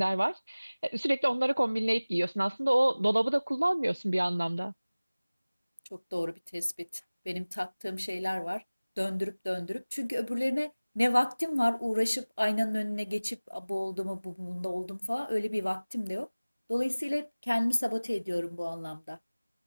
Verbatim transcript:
var. Eee, sürekli onları kombinleyip giyiyorsun. Aslında o dolabı da kullanmıyorsun bir anlamda. Çok doğru bir tespit. Benim taktığım şeyler var. Döndürüp döndürüp. Çünkü öbürlerine ne vaktim var uğraşıp aynanın önüne geçip "A, bu oldu mu, bu bunda oldum" falan öyle bir vaktim de yok. Dolayısıyla kendimi sabote ediyorum bu anlamda.